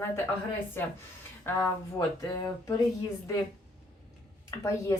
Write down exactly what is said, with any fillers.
знаєте, агресія, вот, переїзди, поїздки.